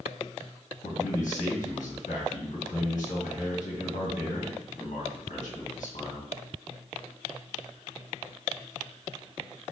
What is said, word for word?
For him to be saved, it was the fact that you proclaimed yourself a heretic and a barbarian, remarked the Frenchman with a smile.